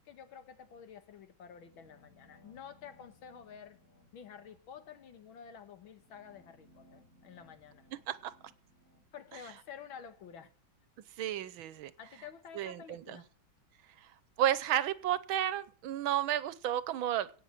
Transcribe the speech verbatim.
que yo creo que te podría servir para ahorita en la mañana. No te aconsejo ver ni Harry Potter ni ninguna de las dos mil sagas de Harry Potter en la mañana. Porque va a ser una locura. Sí, sí, sí. ¿A ti te gusta sí, esa película? Pues Harry Potter no me gustó como